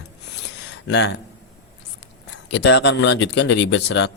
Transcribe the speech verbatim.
Nah, kita akan melanjutkan dari bait seratus